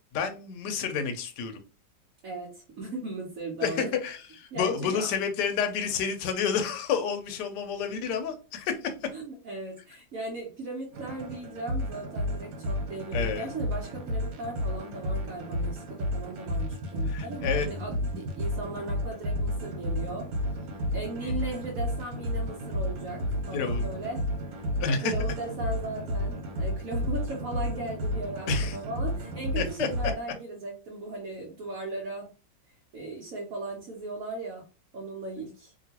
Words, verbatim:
Ben Mısır demek istiyorum. Evet. Mısır'dan. Bu, Gerçi bunun sebeplerinden biri seni tanıyordu olmuş olmam olabilir ama. evet. Yani piramitler diyeceğim zaten direkt çok değindim. Evet. Gerçekten başka piramitler falan da var galiba. Meksika'da falan da varmış piramitler ama hani Evet. ak- insanların aklına direkt Mısır geliyor. E, Nil Nehri desem yine Mısır olacak falan Firavun. böyle. Firavun desen zaten. E, Kleopatra falan geldi bir ara aklıma falan. En kötü şeylerden girecektim bu hani duvarlara e, şey falan çiziyorlar ya onunla ilk.